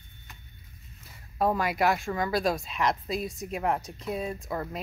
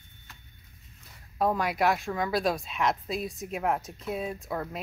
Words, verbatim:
Oh my gosh, remember those hats they used to give out to kids, or maybe